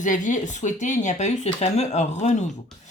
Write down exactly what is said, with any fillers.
vous aviez souhaité, il n'y a pas eu ce fameux renouveau.